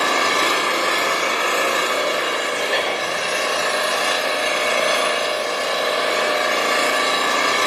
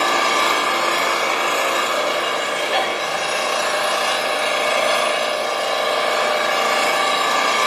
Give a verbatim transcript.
(no speech)